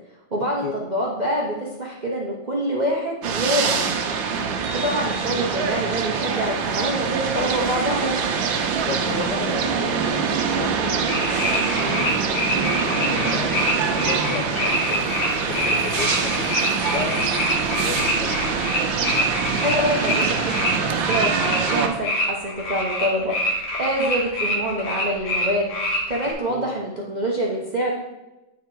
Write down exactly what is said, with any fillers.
وبعض أوكي. التطبيقات بقى بتسمح كده إن كل واحد يراجع، وطبعًا الشغل الجماعي ده بيشجع التعاون بين الطلبة وبعضها. بجد والله يعني فكرة كويسة. بجد يعني فكرة كويسة جدًا. ده ممتاز جدًا. حاجة بقى كويسة بتحصل كده زي مثلًا تحسّن تفاعل الطلبة، آآ زيادة فهمهم العملي للمواد، كمان توضّح إن التكنولوجيا بتساعد